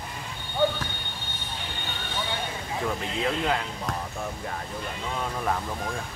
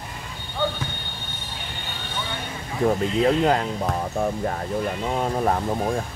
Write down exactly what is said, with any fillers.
Chứ mà bị dị ứng nó ăn bò tôm gà vô là nó nó làm lỗ mũi rồi.